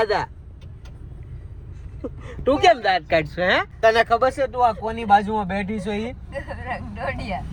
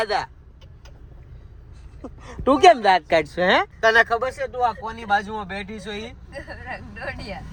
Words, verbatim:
દાદા તું કેમ દાંત કાઢશો હે? તને ખબર છે તું આ કોની બાજુમાં બેઠી છો? ઈ રંગડોડિયા.